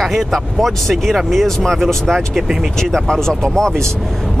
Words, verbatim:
carreta pode seguir a mesma velocidade que é permitida para os automóveis?